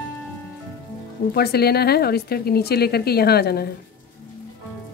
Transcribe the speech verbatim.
ऊपर से लेना है और इस थ्रेड के नीचे लेकर के यहाँ आ जाना है।